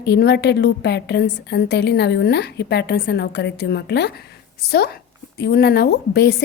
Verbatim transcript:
Inverted loop patterns ಅಂತೇಳಿ ನಾವು ಇವನ್ನ ಈ ಪ್ಯಾಟ್ರನ್ಸ್ನ ನಾವು ಕರಿತೀವಿ ಮಕ್ಕಳ. ಸೊ ಇವನ್ನ ನಾವು ಬೇಸಿಕ್